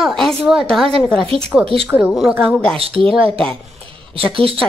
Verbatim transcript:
Ez volt a Hazamikor a fickó a kiskorú unokahugást tírölte, és a kis csaj